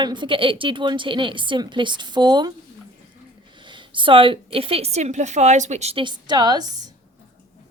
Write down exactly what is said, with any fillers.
Don't forget it did want it in its simplest form. So if it simplifies, which this does,